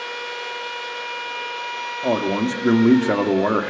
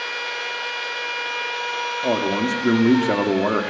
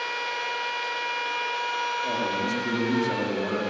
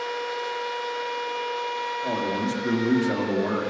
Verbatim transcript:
Oh, the ones the moves out of the water.